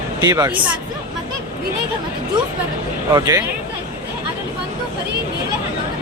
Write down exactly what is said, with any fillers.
Tea box ಮತ್ತೆ vinegar ಮತ್ತೆ juice ಬರುತ್ತೆ. ಓಕೆ.